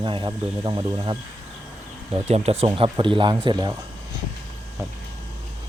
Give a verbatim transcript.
ง่ายครับโดยไม่ต้องมาดูนะครับเดี๋ยวเตรียมจัดส่งครับพอดีล้างเสร็จแล้วครับ